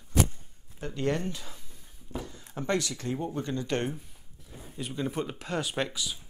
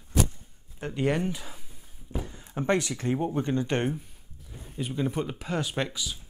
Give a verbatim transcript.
at the end. And basically what we're going to do is we're going to put the perspex